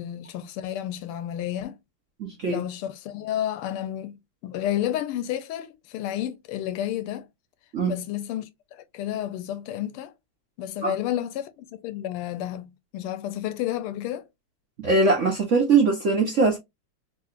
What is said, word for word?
الشخصية مش العملية. لو اوكي. الشخصية أنا م- غالبا هسافر في العيد اللي جاي ده، بس مم. لسه مش متأكدة بالظبط امتى. بس غالبا لو هسافر هسافر آه، دهب. مش عارفة، سافرتي دهب قبل كده؟ إيه لا، ما سافرتش بس نفسي